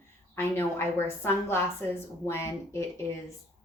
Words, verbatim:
I know I wear sunglasses when it is